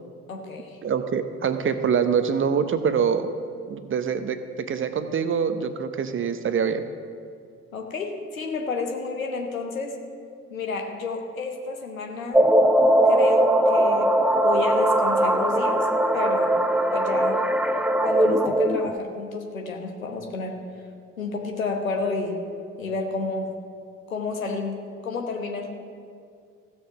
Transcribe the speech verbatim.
Ok. Aunque, aunque por las noches no mucho, pero de, se- de, de que sea contigo, yo creo que sí estaría bien. Ok, sí, me parece muy bien. Entonces, mira, yo esta semana creo que voy a descansar dos días para allá, cuando nos toque trabajar juntos, pues ya nos podamos poner un poquito de acuerdo y, y ver cómo, cómo salimos, cómo termina